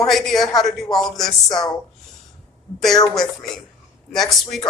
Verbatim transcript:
No idea how to do all of this, so bear with me. Next week